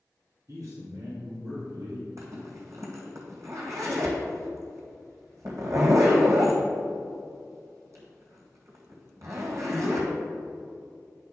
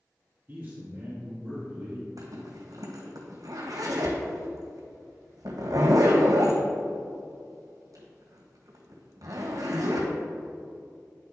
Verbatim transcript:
He's the man who murdered Lee.